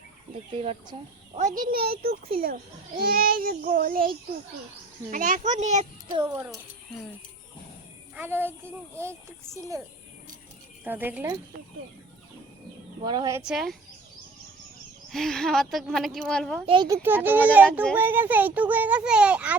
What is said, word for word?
দেখতেই পাচ্ছ ওই দিন এইটুক ছিল এই যে গোল এইটুকু আর এখন এত বড় হুম আর ওই দিন এইটুক ছিল তা দেখলে বড় হয়েছে আমার তো মানে কি বলবো এইটুক ছোট হয়ে গেছে এইটুক হয়ে গেছে